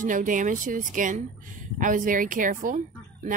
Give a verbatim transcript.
No damage to the skin. I was very careful.